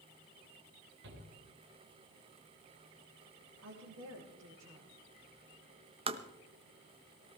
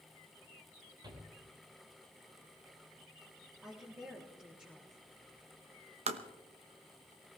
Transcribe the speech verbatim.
I can bear it, dear child.